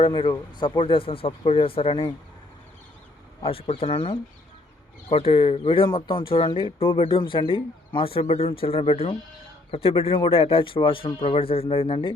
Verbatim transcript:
మీరు సపోర్ట్ చేస్తారని సబ్స్క్రైబ్ చేస్తారని ఆశపడుతున్నాను. కాబట్టి వీడియో మొత్తం చూడండి. టూ బెడ్రూమ్స్ అండి, మాస్టర్ బెడ్రూమ్, చిల్డ్రన్ బెడ్రూమ్. ప్రతి బెడ్రూమ్ కూడా అటాచ్డ్ వాష్రూమ్ ప్రొవైడ్ చేయడం జరిగిందండి.